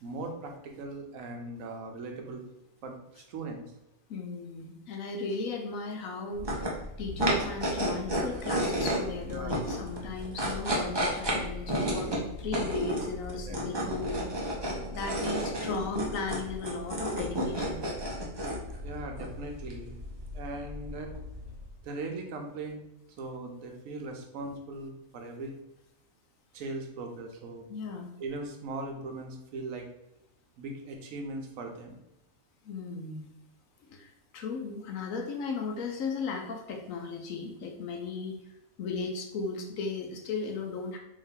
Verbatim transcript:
more practical and uh, relatable for students. Mm. And I really admire how teachers and students could practice together. Like sometimes, you know, one teacher arranges for three grades in a single group. That needs strong planning and a lot of dedication. Yeah, definitely. And uh, they rarely complain, so they feel responsible for every child's progress. So Yeah. even small improvements feel like big achievements for them. Hmm. True. Another thing I noticed is a lack of technology. Like many village schools, they still you know don't